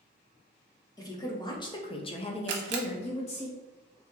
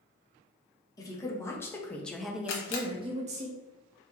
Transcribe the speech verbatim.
If you could watch the creature having its dinner, you would see